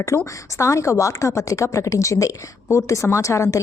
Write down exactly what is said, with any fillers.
స్థానిక వార్తాపత్రిక ప్రకటించింది. పూర్తి సమాచారం